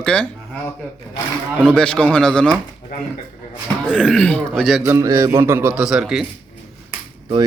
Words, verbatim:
ওকে কোনো বেশ কম হয় না যেন। ওই যে একজন বন্টন করতেছে আর কি।